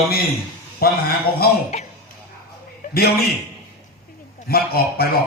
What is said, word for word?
นี่ปัญหาของเฮาเดี๋ยวนี้มันออกไปหรอก